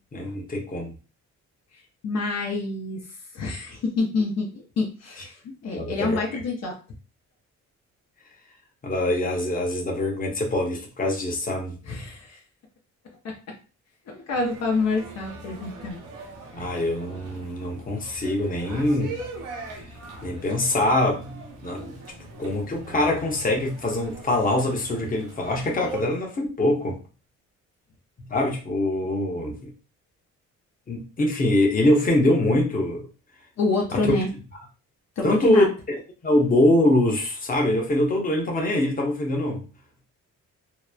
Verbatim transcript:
né? Não tem como. Mas... é, ele é um baita do idiota. E às, às vezes dá vergonha de ser paulista por causa disso, sabe? É por causa do Pablo Marçal perguntando. Ah, eu não, não consigo nem, nem pensar, né? Tipo, como que o cara consegue fazer um, falar os absurdos que ele fala. Acho que aquela cadeira ainda foi pouco. Sabe, tipo... Enfim, ele ofendeu muito. O outro, né? Tanto o Boulos, sabe? Ele ofendeu todo mundo, ele não tava nem aí, ele tava ofendendo